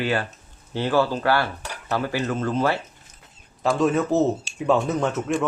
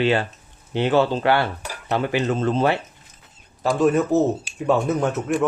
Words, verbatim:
เลียทีนี้ก็ตรงกลางทำให้เป็นหลุมๆไว้ตามด้วยเนื้อปูที่เบานึ่งมาถูกเรียบร้อย